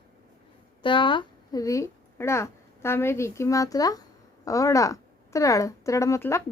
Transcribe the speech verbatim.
त री ड़ा ता में री की मात्रा और ड़ा त्रड़ त्रड़ मतलब